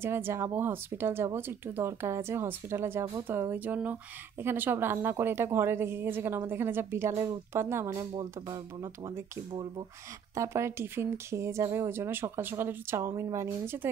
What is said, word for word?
জায়গায় যাবো, হসপিটাল যাবো, একটু দরকার আছে, হসপিটালে যাব। তো ওই জন্য এখানে সব রান্না করে এটা ঘরে রেখে গেছে, কারণ আমাদের এখানে যা বিড়ালের উৎপাত না, মানে বলতে পারবো না তোমাদের কি বলবো। তারপরে টিফিন খেয়ে যাবে, ওই জন্য সকাল সকাল একটু চাউমিন বানিয়ে নিয়েছি। তো